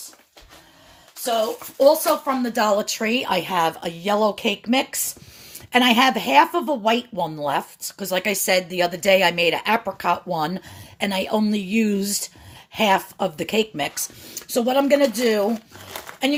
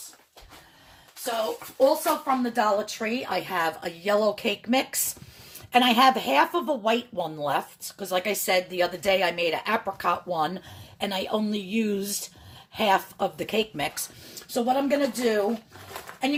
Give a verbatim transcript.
So also from the Dollar Tree, I have a yellow cake mix. And I have half of a white one left. Because like I said, the other day I made an apricot one. And I only used half of the cake mix. So what I'm going to do, and you